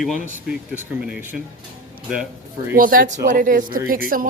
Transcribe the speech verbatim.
You want to speak discrimination? That phrase well, that's what it is to pick someone.